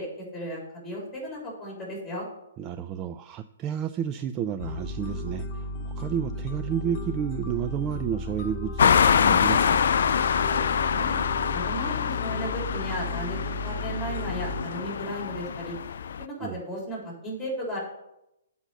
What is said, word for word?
血流やカビを防ぐのがポイントですよ。なるほど。貼って剥がせるシートなら安心ですね。他にも手軽にできる窓周りの省エネグッズがあ窓周りの省エネグッズには断熱カーテンライナーやアルミブラインドでしたり、隙間風防止のパッキンテープが